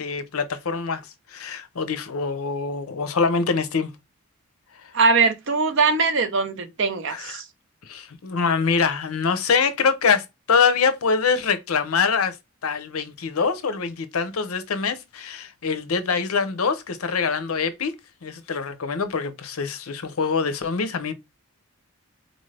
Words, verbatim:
este, plataformas o, dif- o, o solamente en Steam? A ver, tú dame de donde tengas. Ah, mira, no sé, creo que has- todavía puedes reclamar hasta el veintidós o el veintitantos de este mes el Dead Island dos que está regalando Epic. Eso te lo recomiendo porque pues es, es un juego de zombies. A mí